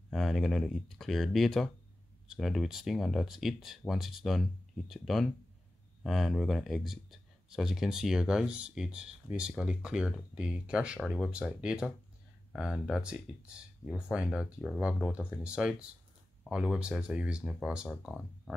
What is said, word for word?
and you're going to hit clear data. It's going to do its thing, and that's it. Once it's done, hit done, and we're going to exit. So as you can see here, guys, it's basically cleared the cache or the website data, and that's it. You'll find that you're logged out of any sites. All the websites that you used in the past are gone.